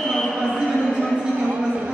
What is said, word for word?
auf siebenundzwanzig auf